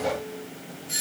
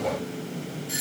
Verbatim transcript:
(no speech)